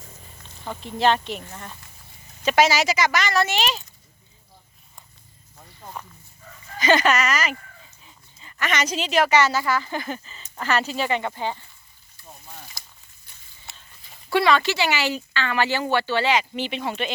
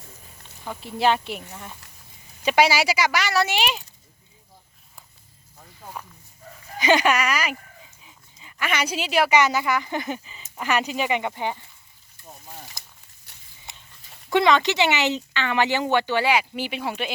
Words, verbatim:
เขากินหญ้าเก่งนะคะจะไปไหนจะกลับบ้านแล้วนี้ อาหารชนิดเดียวกันนะคะอาหารชนิดเดียวกันกับแพะคุณหมอคิดยังไงอ่ามาเลี้ยงวัวตัวแรกมีเป็นของตัวเอง